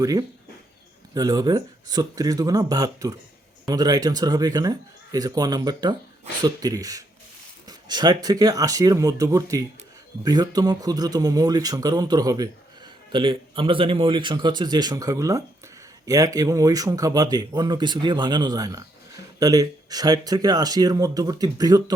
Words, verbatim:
করি তাহলে হবে ছত্রিশ দুগুণা বাহাত্তর। আমাদের রাইট অ্যান্সার হবে এখানে এই যে ক নাম্বারটা ছত্রিশ। ষাট থেকে আশির মধ্যবর্তী বৃহত্তম ক্ষুদ্রতম মৌলিক সংখ্যার অন্তর হবে। তাহলে আমরা জানি মৌলিক সংখ্যা হচ্ছে যে সংখ্যাগুলো এক এবং ওই সংখ্যা বাদে অন্য কিছু দিয়ে ভাঙানো যায় না। তাহলে ষাট থেকে আশি এর মধ্যবর্তী বৃহত্তম